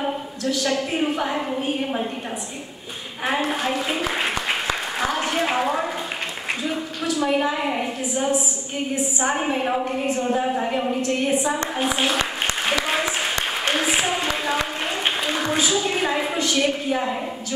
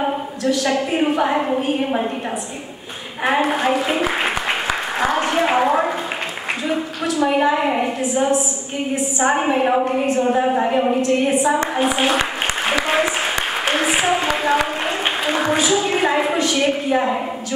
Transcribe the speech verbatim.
जो शक्ति रूपा है वो ही है मल्टीटास्किंग। एंड आई थिंक आज ये अवार्ड जो कुछ महिलाएं हैं डिजर्व्स कि ये सारी महिलाओं के लिए जोरदार तालियां होनी चाहिए सब बिकॉज इन सब महिलाओं ने उन पुरुषों की भी लाइफ को शेप किया है।